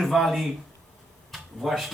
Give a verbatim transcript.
wali właśnie